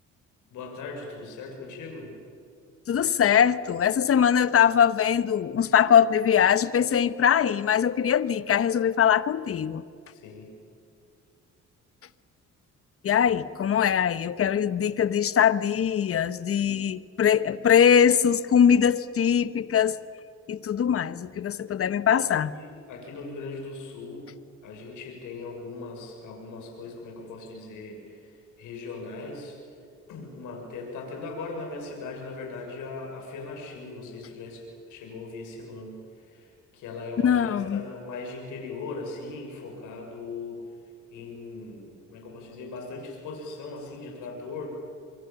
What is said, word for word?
Boa tarde, tudo certo contigo? Tudo certo. Essa semana eu estava vendo uns pacotes de viagem, pensei em ir para aí, mas eu queria dica, aí resolvi falar contigo. Sim. E aí, como é aí? Eu quero dica de estadias, de pre- preços, comidas típicas e tudo mais, o que você puder me passar. Aqui, aqui no Rio Grande do Sul, a gente tem algumas, algumas coisas, como é que eu posso dizer, regionais. Uma, te- tá tendo agora na minha cidade, na verdade, a, a Fenachim, não sei se tu já es- chegou a ouvir esse nome, que ela é uma Não. festa mais de interior, assim, focado em, como é que eu posso dizer, bastante exposição, assim, de trator.